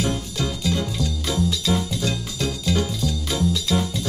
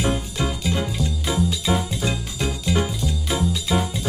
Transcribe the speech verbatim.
(no speech)